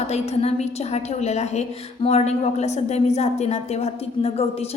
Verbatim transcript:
आता इथं ना मी चहा ठेवलेला आहे. मॉर्निंग वॉकला सध्या मी जाते ना तेव्हा तिथनं गवती